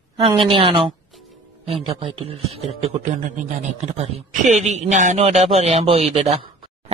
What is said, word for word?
അങ്ങനെയാണോ? എന്റെ വയറ്റിലൊരു സിഗരറ്റ് കുട്ടി ഉണ്ടെന്ന് ഞാൻ എങ്ങനെ പറയും? ശരി, ഞാനും അതാ പറയാൻ പോയില്ലടാ.